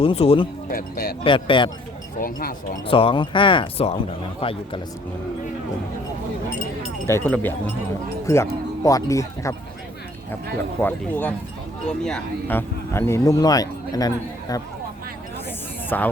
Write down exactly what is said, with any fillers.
ศูนย์ศูนย์แปดแปดแปดแปดสองห้าสองสองห้าสองเดี๋ยวนะควายอยู่กาฬสินธุ์ไก่คนละแบบนะเผือกปอดดีนะครับครับเผือกปอดดีตัวเมียอ่ะอันนี้นุ่มน้อยอันนั้นครับสาว